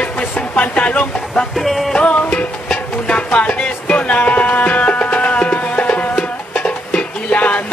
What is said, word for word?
Después un pantalón vaquero, una falda escolar.